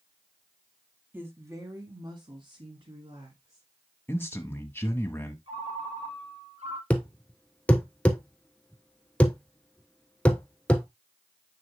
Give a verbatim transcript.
His very muscles seemed to relax. Instantly, Jenny ran